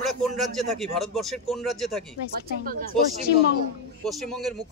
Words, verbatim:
আমরা কোন রাজ্যে থাকি? ভারতবর্ষের কোন রাজ্যে থাকি? পশ্চিমবঙ্গ। পশ্চিমবঙ্গের মুখ্য